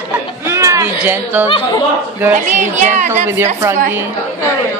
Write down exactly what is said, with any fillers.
Be gentle, girls. I mean, be gentle yeah, with your froggy.